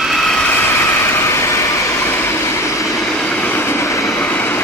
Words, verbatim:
(no speech)